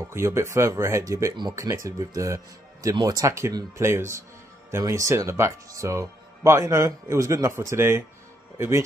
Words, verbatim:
You're a bit further ahead, you're a bit more connected with the the more attacking players than when you sit at the back. So, but you know, it was good enough for today. It'll be